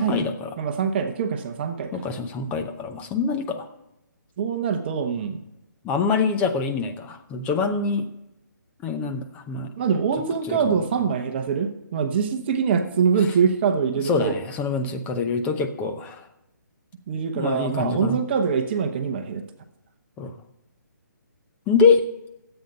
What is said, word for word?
さんかいだから。まあさんかいだ。強化してもさんかい。強化してもさんかいだから、まあそんなにか。そうなると、うん、あんまりじゃあこれ意味ないか。序盤に、あれなんだ。まあ、まあでも温存カードをさんまい減らせる。まあ実質的にはその分強気カードを入れると。そうだね。その分強気カードを入れると結構。入れるから、まあいい感じかな。温存カードがいちまいかにまい減るって感じ。うん、で、